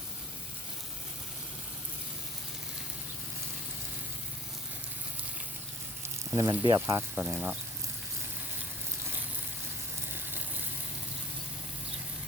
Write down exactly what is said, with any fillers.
อันนี้มันเบี้ยพักตัวนี้เนาะ